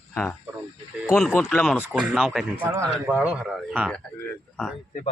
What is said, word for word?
हां कोण कोण कुठला माणूस कोण नाव काय त्यांचं बाळू हराळे हां हां